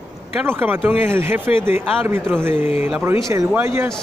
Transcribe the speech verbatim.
Carlos Camatón es el jefe de árbitros de la provincia del Guayas.